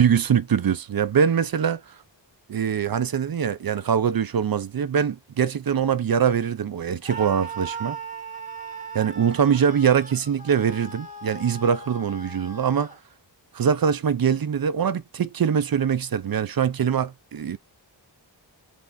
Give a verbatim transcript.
büyük üstünlüktür diyorsun. Ya ben mesela e, hani sen dedin ya yani kavga dövüş olmaz diye. Ben gerçekten ona bir yara verirdim o erkek olan arkadaşıma. Yani unutamayacağı bir yara kesinlikle verirdim. Yani iz bırakırdım onun vücudunda ama kız arkadaşıma geldiğimde de ona bir tek kelime söylemek isterdim. Yani şu an kelime e,